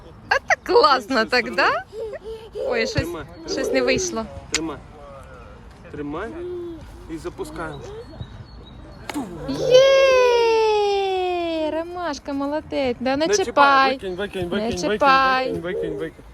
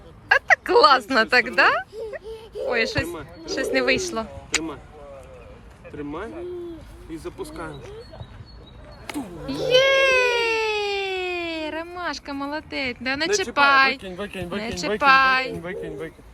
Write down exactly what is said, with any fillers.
А так класно, так, да? Ой, щось, щось не вийшло. Тримай. Тримай і запускаємо. Є! Ромашка, молодець. Да, не чіпай. Не чіпай.